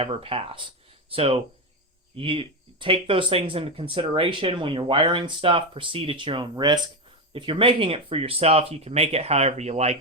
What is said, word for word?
ever pass. So you take those things into consideration when you're wiring stuff. Proceed at your own risk. If you're making it for yourself, you can make it however you like.